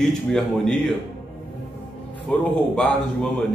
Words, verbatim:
ritmo e harmonia foram roubados de uma maneira